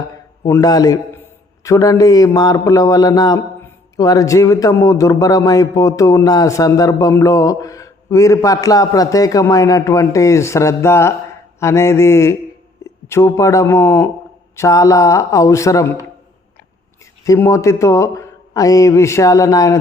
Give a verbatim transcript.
ఉండాలి. చూడండి, ఈ మార్పుల వలన వారి జీవితము దుర్భరమైపోతూ ఉన్న సందర్భంలో వీరి పట్ల ప్రత్యేకమైనటువంటి శ్రద్ధ అనేది చూపడము చాలా అవసరం. తిమోతితో ఈ విషయాలను ఆయన